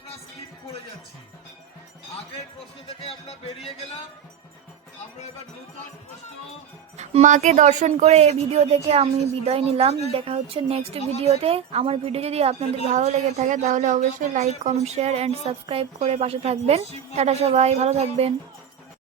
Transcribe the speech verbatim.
আমরা স্কিপ করে যাচ্ছি, আগের প্রশ্ন থেকে আমরা বেরিয়ে গেলাম, আমরা এবার নতুন প্রশ্ন। মাকে দর্শন করে এই ভিডিও থেকে আমি বিদায় নিলাম। দেখা হচ্ছে নেক্সট ভিডিওতে। আমার ভিডিও যদি আপনাদের ভালো লেগে থাকে তাহলে অবশ্যই like, comment, share and subscribe করে পাশে থাকবেন। টাটা সবাই, ভালো থাকবেন।